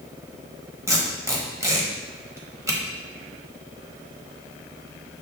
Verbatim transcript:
(no speech)